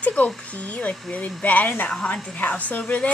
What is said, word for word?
to go pee like really bad in that haunted house over there.